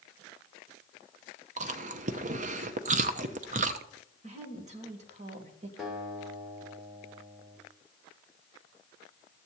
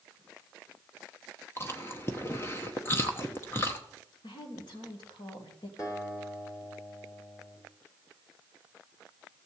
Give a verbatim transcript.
I hadn't time to call or think.